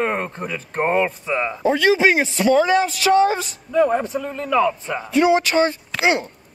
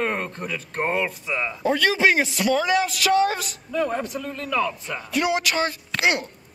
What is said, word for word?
Oh, good at golf, sir. Are you being a smartass, Chives? No, absolutely not, sir. You know what, Chives?